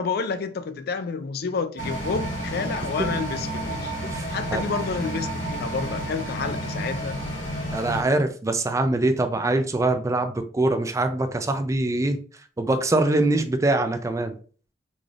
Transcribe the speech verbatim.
باقول لك أنت كنت تعمل المصيبة وتيجي هوب خالع وأنا ألبس في الوش، حتى دي برضه أنا لبست فيها برضه، أكلت علقة ساعتها. أنا عارف بس هاعمل إيه؟ طب عيل صغير بيلعب بالكورة مش عاجبك يا صاحبي إيه؟ وبكسر لي النيش بتاعي أنا كمان.